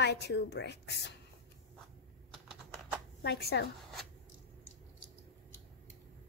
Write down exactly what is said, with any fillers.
by two bricks, like so.